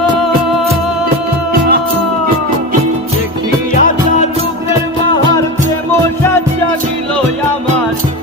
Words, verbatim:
(no speech)